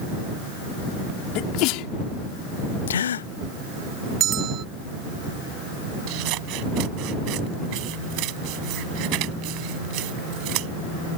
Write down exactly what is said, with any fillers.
(no speech)